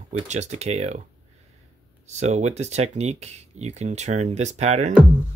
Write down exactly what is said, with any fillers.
with just a K O. So with this technique, you can turn this pattern